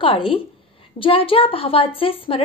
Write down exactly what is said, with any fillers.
काळी ज्या ज्या भावाचे स्मरण